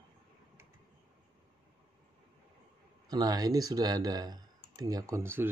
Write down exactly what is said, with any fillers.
Nah, ini sudah ada, tinggal konsolidasi.